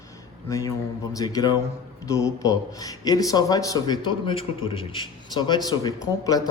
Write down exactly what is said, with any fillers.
nenhum, vamos dizer, grão do pó. Ele só vai dissolver todo o meio de cultura, gente. Só vai dissolver completamente